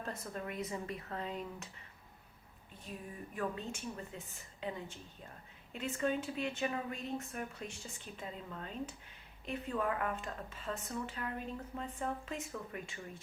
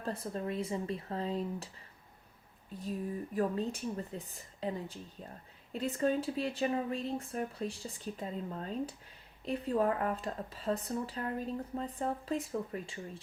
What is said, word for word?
purpose or the reason behind you your meeting with this energy here. It is going to be a general reading, so please just keep that in mind. If you are after a personal tarot reading with myself, please feel free to reach